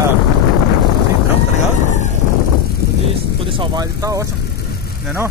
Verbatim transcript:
Então, tá ligado? Poder, poder salvar ele tá ótimo, né não?